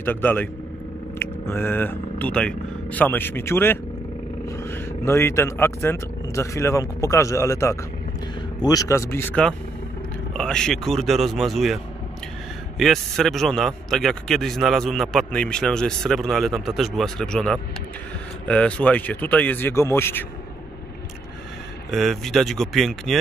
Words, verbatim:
i tak dalej. Tutaj same śmieciury. No i ten akcent za chwilę wam pokażę, ale tak, łyżka z bliska, a się kurde rozmazuje. Jest srebrzona, tak jak kiedyś znalazłem na Patnej, myślałem, że jest srebrna, ale tamta też była srebrzona. E, słuchajcie, tutaj jest jegomość, e, widać go pięknie.